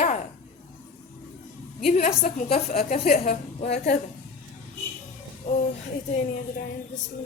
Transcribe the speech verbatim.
جيب لنفسك مكافأة، كافئها، وهكذا. اوه ايه تاني يا جدعان؟ بسم الله.